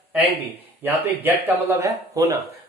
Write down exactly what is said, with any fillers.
Angry. यहाँ पे gate का मतलब है होना,